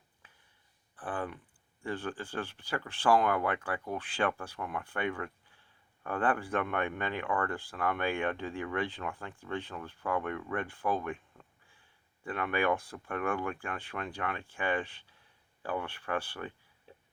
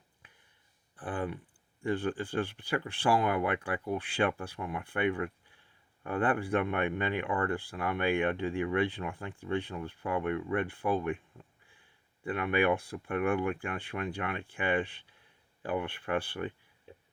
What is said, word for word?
Um, there's a, if there's a particular song I like, like Old Shelf, that's one of my favorites. Uh, that was done by many artists, and I may uh, do the original. I think the original was probably Red Foley. Then I may also put a little link down showing Johnny Cash, Elvis Presley.